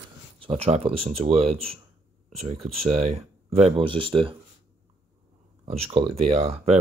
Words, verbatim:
So I'll try to put this into words. So we could say variable resistor, I'll just call it V R. Variable